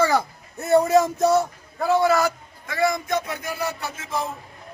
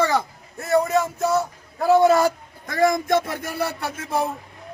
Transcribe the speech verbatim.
बघा हे एवढे आमच्या करावर आहात सगळे आमच्या पडद्याला फडली भाऊ